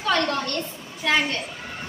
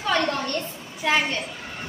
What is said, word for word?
Polygon is triangle.